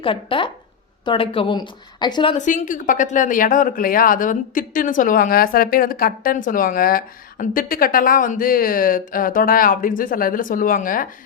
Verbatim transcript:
கட்டை துடைக்கவும். ஆக்சுவலாக அந்த சிங்க்குக்கு பக்கத்தில் அந்த இடம் இருக்கு இல்லையா, அது வந்து திட்டுன்னு சொல்லுவாங்க, சில பேர் வந்து கட்டைன்னு சொல்லுவாங்க. அந்த திட்டு கட்டெல்லாம் வந்து தொட அப்படின்னு சொல்லி சில இதில் சொல்லுவாங்க.